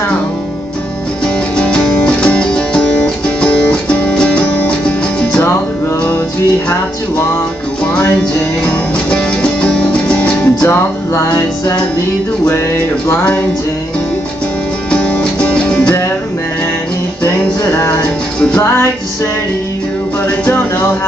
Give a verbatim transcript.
And all the roads we have to walk are winding, and all the lights that lead the way are blinding. There are many things that I would like to say to you, but I don't know how.